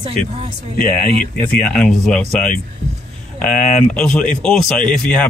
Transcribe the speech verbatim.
Same price, really. Yeah, and you get the animals as well. So, um, also if also if you have